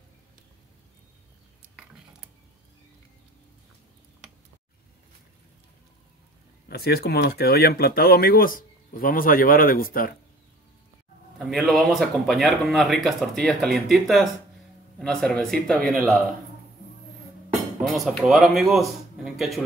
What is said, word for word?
Así es como nos quedó ya emplatado, amigos. Pues vamos a llevar a degustar. También lo vamos a acompañar con unas ricas tortillas calientitas, una cervecita bien helada. Vamos a probar, amigos. Miren qué chulada.